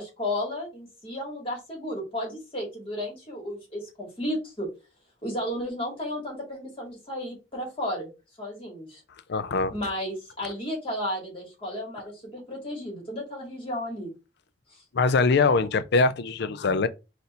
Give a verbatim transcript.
A escola em si é um lugar seguro. Pode ser que durante os, esse conflito os alunos não tenham tanta permissão de sair para fora, sozinhos. Uhum. Mas ali, aquela área da escola é uma área super protegida, toda aquela região ali. Mas ali é onde? É perto de Jerusalém?